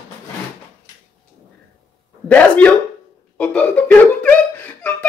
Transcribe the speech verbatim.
dez mil. Eu tô, eu tô perguntando. Não tá